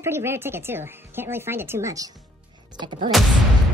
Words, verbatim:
Pretty rare ticket too. Can't really find it too much. Let's check the bonus.